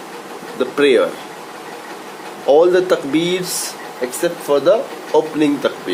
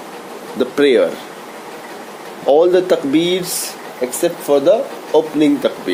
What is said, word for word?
the prayer. All the takbeers except for the opening takbir.